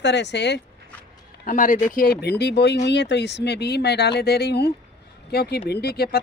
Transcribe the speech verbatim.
तरह से हमारे देखिए भिंडी बोई हुई है, तो इसमें भी मैं डाले दे रही हूँ, क्योंकि भिंडी के पत्ते